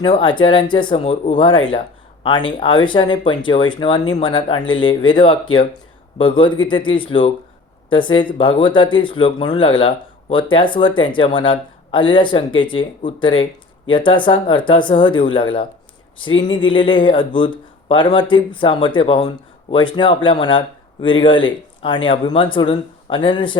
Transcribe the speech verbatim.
वैष्णव आचार्यांच्या समोर उभा राहिला आणि आवेशाने पंचवैष्णवांनी मनात आणलेले वेदवाक्य, भगवद्गीतेतील श्लोक तसेच भागवतातील श्लोक म्हणू लागला व त्याचवर त्यांच्या मनात आलेल्या शंकेचे उत्तरे यथासांग अर्थासह देऊ लागला. श्रींनी दिलेले हे अद्भुत पारमार्थिक सामर्थ्य पाहून वैष्णव आपल्या मनात विरघळले आणि अभिमान सोडून अनन्य